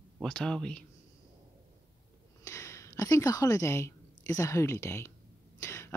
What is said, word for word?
What are we? I think a holiday is a holy day,